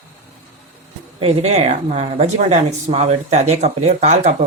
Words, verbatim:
இப்போ இதுலேயே பஜ்ஜி பண்டா மிக்ஸ் மாவு எடுத்து அதே கப்புலேயே ஒரு கால் கப்பு